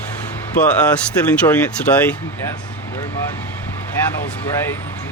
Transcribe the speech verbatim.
but uh, still enjoying it today. Yes, very much. Handles great.